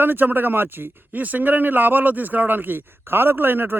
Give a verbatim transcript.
చెమటగా మార్చి ఈ సింగరేణి లాభాల్లో తీసుకురావడానికి కారకులైనటువంటి